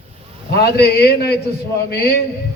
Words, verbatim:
ಆದ್ರೆ ಏನಾಯ್ತು ಸ್ವಾಮಿ,